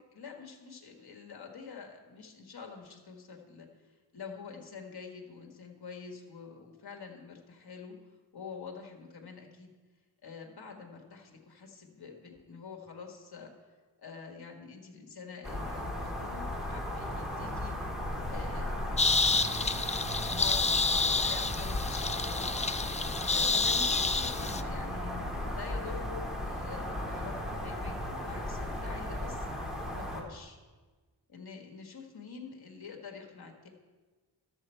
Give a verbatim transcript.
لأ مش مش ال القضية مش إن شاء الله مش هتوصل ل لو هو إنسان جيد وإنسان كويس و وفعلًا مرتاحة له، وهو واضح إنه كمان أكيد آآ بعد ما ارتاح لِك وحس ب بإن هو خلاص آآ يعني أنتِ الإنسانة اللي لا يضر بالعكس أنا عايزة بس نقاش، إن نشوف مين اللي يقدر يقنع التاني.